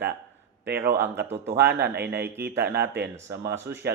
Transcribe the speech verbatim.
Ta. Pero ang katotohanan ay nakikita natin sa mga social